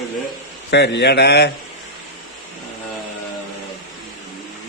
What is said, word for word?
சரி எடை